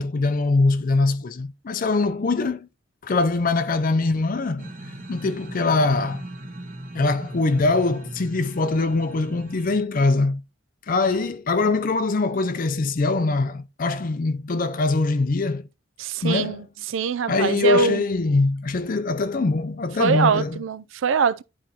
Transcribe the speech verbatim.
cuidando do almoço, cuidando das coisas. Mas se ela não cuida, porque ela vive mais na casa da minha irmã, não tem por que ela, ela cuidar ou sentir falta de alguma coisa quando estiver em casa. Aí, agora, o micro-ondas é uma coisa que é essencial, na, acho que em toda casa hoje em dia, Sim, né? sim, rapaz, Aí eu eu achei, achei até, até tão bom, até foi bom, né? ótimo, foi ótimo.